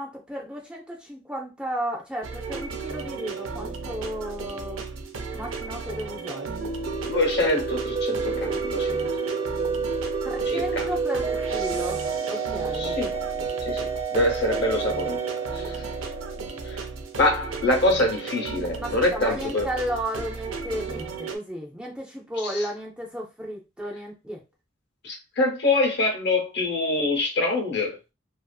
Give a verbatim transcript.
Per duecentocinquanta, cioè per un chilo di riso quanto macinato devo usare? duecento trecento grammi trecento per un chilo, ok. Sì, sì, sì, deve essere bello saporito. Ma la cosa difficile ma non è tanto niente per... all'oro, niente, niente così, niente cipolla, niente soffritto, niente, niente. Se vuoi farlo più strong,